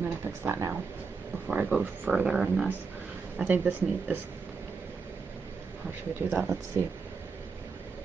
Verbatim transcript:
I'm gonna fix that now before I go further in this. I think this needs this. How should we do that? Let's see.